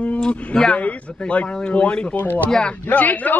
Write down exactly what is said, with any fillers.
Yeah. Days, like twenty-four. Yeah. No, Jake